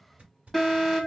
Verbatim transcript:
(no speech)